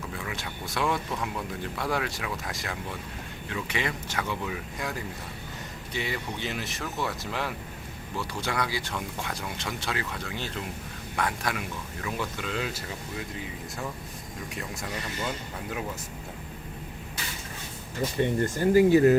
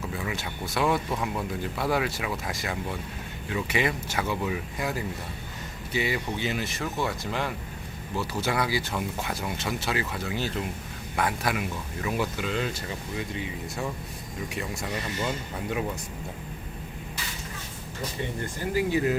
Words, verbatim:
면을 잡고서 또 한 번 더 이제 바다를 칠하고 다시 한번 이렇게 작업을 해야 됩니다. 이게 보기에는 쉬울 것 같지만 뭐 도장하기 전 과정, 전 처리 과정이 좀 많다는 거, 이런 것들을 제가 보여드리기 위해서 이렇게 영상을 한번 만들어 보았습니다. 이렇게 이제 샌딩기를